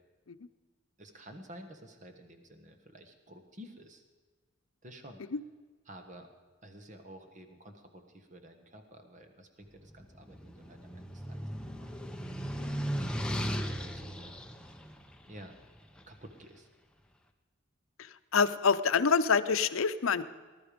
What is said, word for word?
Mhm. Es kann sein, dass es halt in dem Sinne vielleicht produktiv ist. Das schon. Mhm. Aber es ist ja auch eben kontraproduktiv für deinen Körper, weil was bringt dir das ganze Arbeiten, wenn du halt am Ende des Tages ja, kaputt gehst? Auf auf der anderen Seite schläft man.